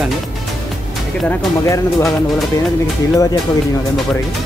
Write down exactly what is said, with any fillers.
ඒක දනක මග යන දුවහගන්න ඕලට පේනද මේක සිල්ලවතියක් වගේ තියෙනවා දැන් බොකර එකේ